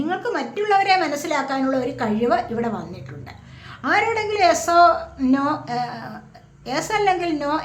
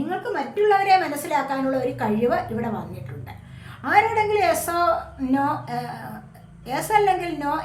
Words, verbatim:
നിങ്ങൾക്ക് മറ്റുള്ളവരെ മനസ്സിലാക്കാനുള്ള ഒരു കഴിവ് ഇവിടെ വന്നിട്ടുണ്ട്. ആരോടെങ്കിലും എസോ നോ, എസ് അല്ലെങ്കിൽ നോ